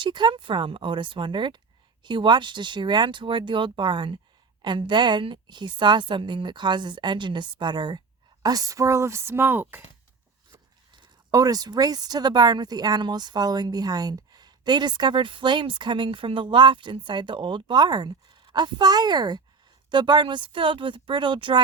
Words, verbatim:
she come from? Otis wondered. He watched as she ran toward the old barn, and then he saw something that caused his engine to sputter. A swirl of smoke! Otis raced to the barn with the animals following behind. They discovered flames coming from the loft inside the old barn. A fire! The barn was filled with brittle, dry